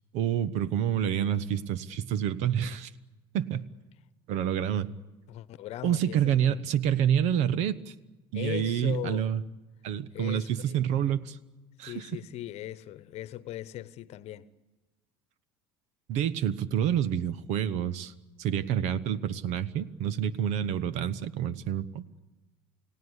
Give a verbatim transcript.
Oh, pero ¿cómo molarían las fiestas? Fiestas virtuales. Con holograma. O Hologramas se y así. cargaría, se cargarían a la red. Y ahí, a Eso, lo, al- como las eso. fiestas en Roblox. Sí, sí, sí, eso. Eso puede ser, sí, también. De hecho, el futuro de los videojuegos sería cargarte el personaje. No sería como una neurodanza como el Cyberpunk.